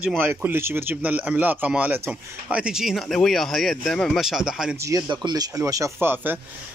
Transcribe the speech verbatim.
حجم هاي كلش كبير. جبنا العملاقه مالتهم هاي تجي هنا وياها يده مشهد حاليا، تجي يده كلش حلوه شفافه